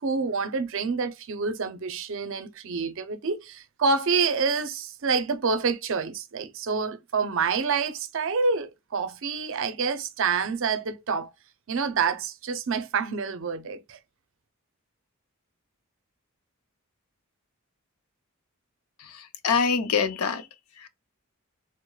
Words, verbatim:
who want a drink that fuels ambition and creativity, coffee is like the perfect choice. Like, so for my lifestyle, coffee, I guess, stands at the top. You know, that's just my final verdict. I get that.